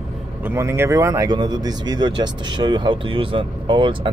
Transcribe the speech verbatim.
Good morning everyone. I'm gonna do this video just to show you how to use an old